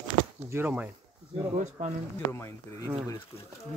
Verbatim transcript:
Zero mine. Goes pan zero mind.